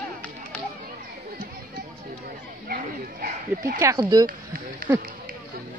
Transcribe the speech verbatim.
Le Picardeux.